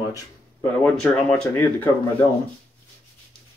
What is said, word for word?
much, but I wasn't sure how much I needed to cover my dome.